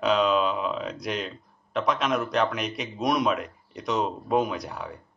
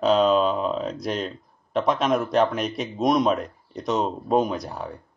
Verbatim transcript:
જે ટપાકાના રૂપે આપણે એક એક ગુણ મળે એ તો બહુ મજા આવે.